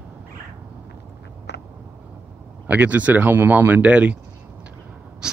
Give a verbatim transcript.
I get to sit at home with mama and daddy.